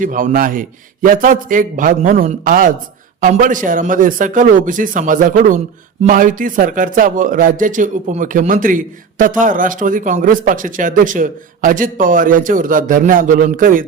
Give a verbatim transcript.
भावना आहे. याचाच एक भाग म्हणून आज अंबड शहरामध्ये सकल ओबीसी समाजाकडून महायुती सरकारचा व राज्याचे उपमुख्यमंत्री तथा राष्ट्रवादी काँग्रेस पक्षाचे अध्यक्ष अजित पवार यांच्या विरोधात धरणे आंदोलन करीत